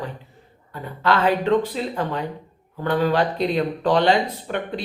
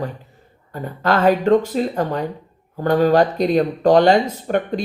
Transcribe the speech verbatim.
અને આ હાઇડ્રોક્સિલ અમાઇન હમણાં મેં વાત કરી એમ ટોલેન્સ પ્રક્રિયા